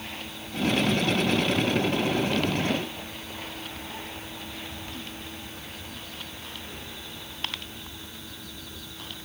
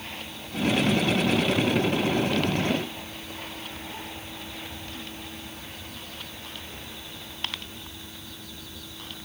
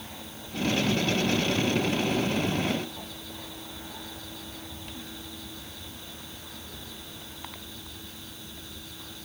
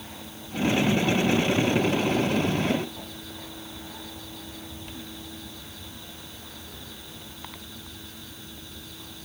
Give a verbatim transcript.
(no speech)